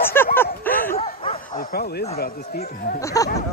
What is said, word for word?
It probably is about this deep.